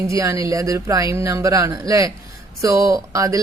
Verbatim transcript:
Change ചെയ്യാനില്ല, അതൊരു prime number ആണ് അല്ലെ. സോ അതിൽ